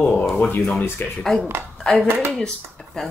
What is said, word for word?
Or what do you normally sketch with? I I rarely use